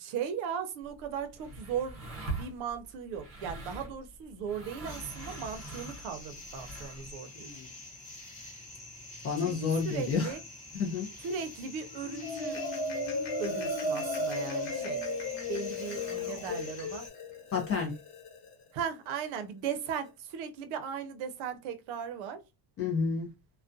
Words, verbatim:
Şey ya aslında o kadar çok zor bir mantığı yok. Yani daha doğrusu zor değil aslında, mantığını kavradıktan sonra zor değil. Bana çünkü zor sürekli, geliyor. Sürekli bir örüntü örüyorsun aslında yani şey. Belli bir ne derler ona? Patern. Ha aynen bir desen. Sürekli bir aynı desen tekrarı var. Hı hı.